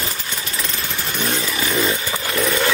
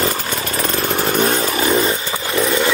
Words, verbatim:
(no speech)